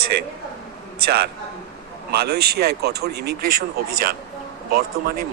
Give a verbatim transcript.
হচ্ছে। চার, মালয়েশিয়ায় কঠোর ইমিগ্রেশন অভিযান। বর্তমানে